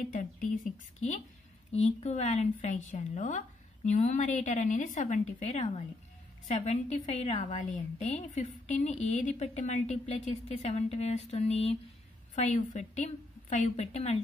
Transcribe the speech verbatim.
Thirty సిక్స్కి equivalent ఫ్రాక్షన్లో numerator అనేది seventy five రావాలి. సెవెంటీ ఫైవ్ రావాలి అంటే ఫిఫ్టీన్ ఏది పెట్టి మల్టిప్లై చేస్తే సెవెంటీ ఫైవ్ వస్తుంది? ఫైవ్ పెట్టి ఫైవ్ పెట్టి మల్టీ